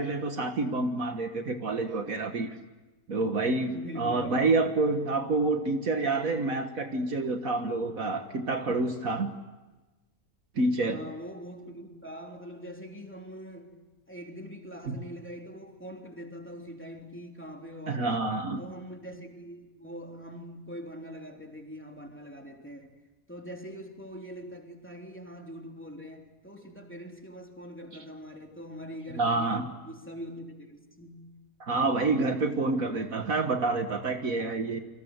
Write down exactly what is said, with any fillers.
पहले तो साथ ही बंक मार देते थे कॉलेज वगैरह भी। तो भाई और भाई आपको आपको वो टीचर याद है, मैथ का टीचर जो था हम लोगों का, कितना खड़ूस था टीचर। हाँ, वो बहुत खड़ूस था। मतलब जैसे कि हम एक दिन भी क्लास नहीं लगाई तो वो फोन कर देता था उसी टाइम की कहाँ पे हो। हाँ तो हम जैसे कि वो हम कोई बहाना लगाते थे कि हाँ बहाना लगा देते हैं, तो जैसे ही उसको ये लगता था कि यहाँ झूठ बोल रहे हैं तो सीधा पेरेंट्स के पास फोन करता था हमारे, तो हमारी घर हाँ गुस्सा भी होते थे पेरेंट्स। हाँ भाई घर पे फोन कर देता था, बता देता था कि ये ये